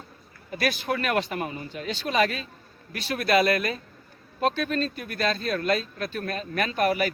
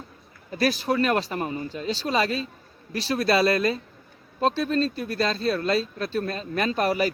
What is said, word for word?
देश छोड्ने अवस्थामा हुनुहुन्छ। यसको लागि विश्वविद्यालयले पक्कै पनि त्यो विद्यार्थीहरूलाई र त्यो म्यान पावरलाई